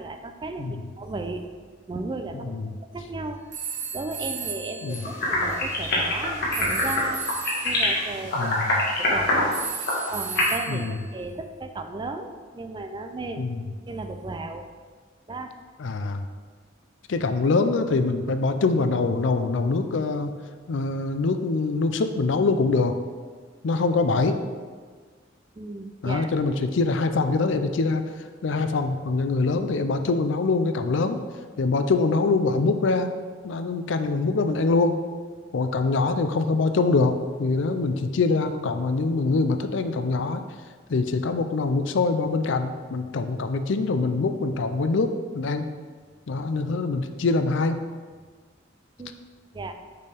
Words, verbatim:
lại các phép thì có vậy, mỗi người là có khác nhau. Đối với em thì em được có cái sở đó thành ra như là về còn đây thì thì thích cái cọng lớn nhưng mà nó mềm như là bột gạo đó. À, cái cọng lớn thì mình phải bỏ chung vào nồi nồi nồi nước uh, uh, nước nước súp mình nấu luôn cũng được, nó không có bẫy. Ừ, đó, dạ. Cho nên mình sẽ chia ra hai phần, như thế em sẽ chia ra, ra hai phần. Còn cho người lớn thì em bỏ chung vào nấu luôn cái cọng lớn, thì em bỏ chung vào nấu luôn, bỏ múc ra, nó canh mình múc ra mình ăn luôn. Còn cọng nhỏ thì không có bỏ chung được, vì đó mình chỉ chia ra cọng, mà những người mà thích ăn cọng nhỏ ấy, thì chỉ có một nồi nước sôi vào bên cạnh, mình trộn cọng nó chín rồi mình múc mình trộn với nước mình ăn. Đó, nên thế là mình chia làm hai. Dạ.